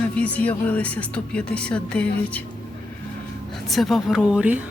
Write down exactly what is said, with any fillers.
Нові з'явилися сто п'ятдесят дев'ять. Це в Аврорі.